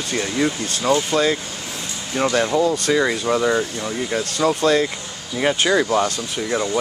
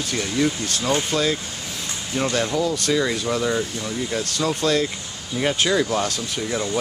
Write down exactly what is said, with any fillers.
You got Yuki, Snowflake, you know, that whole series, whether, you know, you got Snowflake and you got Cherry Blossom, so you got a